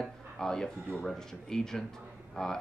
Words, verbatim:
Uh, you have to do a registered agent. Uh,